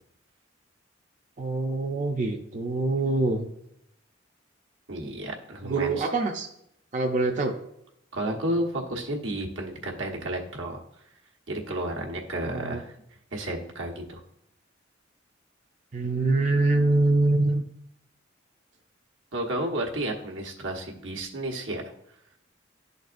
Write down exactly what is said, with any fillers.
Oh gitu. Iya, lumayan. Guru apa Mas? Kalau boleh tahu. Kalau aku fokusnya di pendidikan teknik elektro. Jadi keluarannya ke Oh. S M K gitu. Hmm. Kalau kamu berarti administrasi bisnis ya?